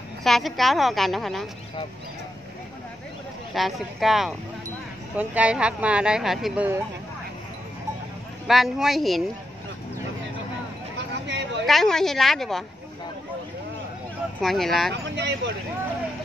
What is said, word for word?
สามสิบเก้าเท่ากันนะคะนะสามสิบเก้าสนใจทักมาได้ค่ะที่เบอร์ค่ะบ้านห้วยหินใกล้ห้วยหินลาดอยู่บ่ห้วยหินลาด